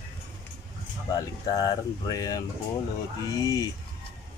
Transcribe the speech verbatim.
Baliktaran, Brian Polo, di